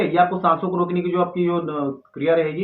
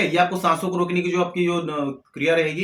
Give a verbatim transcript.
ये आपको सांसों को रोकने की जो आपकी जो क्रिया रहेगी